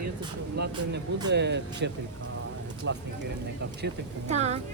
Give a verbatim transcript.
Здається, що влади не буде вчителька, класний керівник, а вчитель. Так.